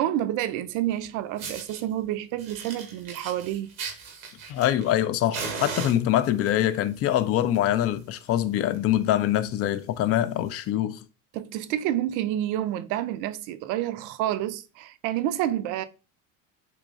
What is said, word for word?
أول ما بدأ الإنسان يعيش على الأرض أساسا هو بيحتاج لسند من اللي حواليه. ايوه ايوه صح، حتى في المجتمعات البدائية كان في ادوار معينة للاشخاص بيقدموا الدعم النفسي زي الحكماء او الشيوخ. طب تفتكر ممكن يجي يوم والدعم النفسي يتغير خالص؟ يعني مثلا يبقى